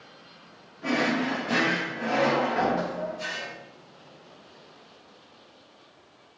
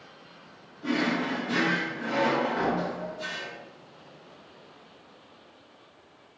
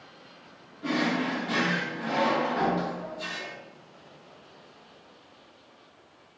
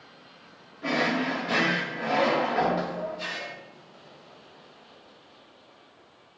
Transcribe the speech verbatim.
(no speech)